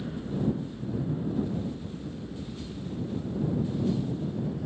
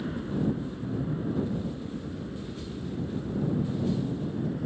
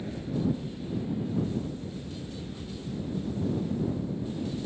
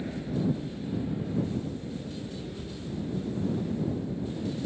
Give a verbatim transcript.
(no speech)